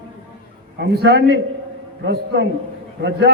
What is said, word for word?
అంశాన్ని ప్రస్తుతం ప్రజా